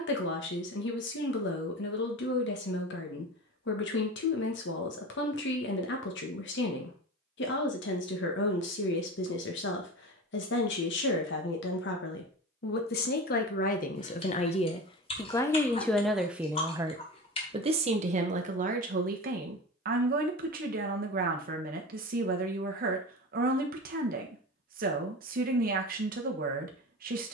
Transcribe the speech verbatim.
the galoshes, and he was soon below in a little duodecimo garden, where between two immense walls a plum tree and an apple tree were standing. She always attends to her own serious business herself, as then she is sure of having it done properly. With the snake-like writhings of an idea, he glided into another female heart, but this seemed to him like a large holy fane. I'm going to put you down on the ground for a minute to see whether you were hurt or only pretending. So, suiting the action to the word, she